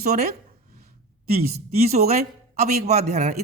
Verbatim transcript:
और एक तीस, तीस हो गए। अब एक बात ध्यान रखना,